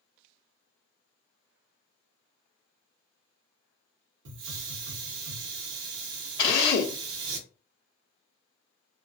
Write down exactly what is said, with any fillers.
(no speech)